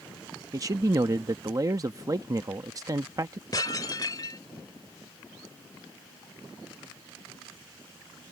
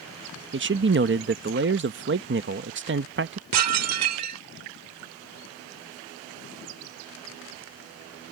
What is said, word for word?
It should be noted that the layers of flake nickel extend practically